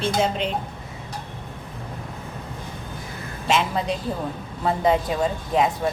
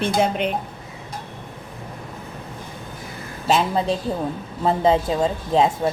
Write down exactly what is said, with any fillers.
pizza bread पॅनमध्ये ठेवून मंद आचेवर गॅसवर